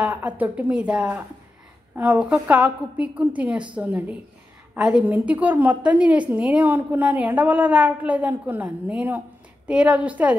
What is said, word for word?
ఆ తొట్టి మీద ఒక కాకు పీక్కుని తినేస్తుందండి. అది మెంతికూర మొత్తం తినేసింది. నేనేమనుకున్నాను, ఎండ వల్ల రావట్లేదు అనుకున్నాను. నేను తీరా చూస్తే అది